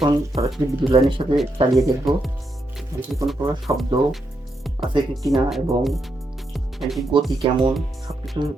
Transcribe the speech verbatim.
এখন সরাসরি বিদ্যুৎ লাইনের সাথে চালিয়ে দেখব ফ্যানটির কোনো প্রকার শব্দ আছে কিনা এবং ফ্যানটির গতি কেমন সব কিছু